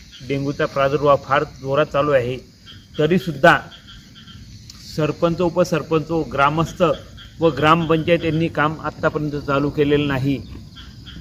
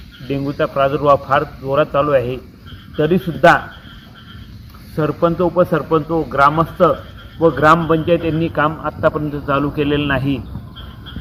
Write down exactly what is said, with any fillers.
डेंग्यूचा प्रादुर्भाव फार जोरात चालू आहे, तरीसुद्धा सरपंच, उपसरपंच, ग्रामस्थ व ग्रामपंचायत यांनी काम आत्तापर्यंत चालू केलेलं नाही।